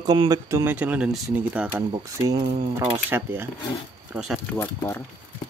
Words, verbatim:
Welcome back to my channel, dan di sini kita akan boxing roset ya, roset dua core.